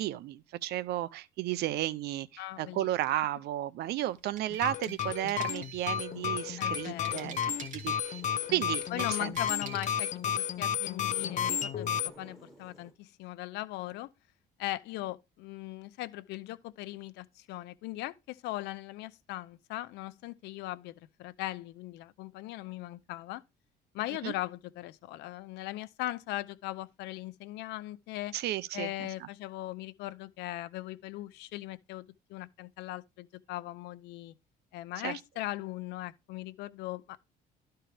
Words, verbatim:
Io mi facevo i disegni, Ah, ehm, bellissimo. coloravo, ma io ho tonnellate di quaderni pieni di È scritte, vero. di di di quindi Poi nel non senso mancavano mai, sai, tipo queste agendine, mi ricordo che mio papà ne portava tantissimo dal lavoro e io, mhmm, sai proprio il gioco per imitazione, quindi anche sola nella mia stanza, nonostante io abbia tre fratelli, quindi la compagnia non mi mancava, ma io mh-mh. adoravo giocare sola. Nella mia stanza giocavo a fare l'insegnante, Sì, sì, ehm, esa facevo mi ricordo che avevo i peluche, li mettevo tutti uno accanto all'altro e giocavo a mo' di, ehm, certo. maestra alunno, ecco, mi ricordo ma